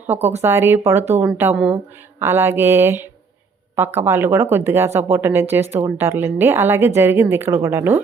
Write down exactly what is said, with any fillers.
ఒక్కొక్కసారి పడుతూ ఉంటాము. అలాగే పక్క వాళ్ళు కూడా కొద్దిగా సపోర్ట్ అనేది చేస్తూ ఉంటారులేండి. అలాగే జరిగింది ఇక్కడ కూడాను.